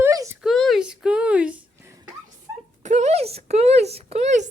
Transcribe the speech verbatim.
Kuş kuş kuş. Kuş kuş kuş.